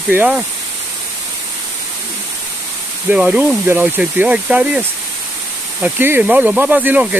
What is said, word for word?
propiedad de Barú, de las ochenta y dos hectáreas. Aquí, hermano, lo más vacilón que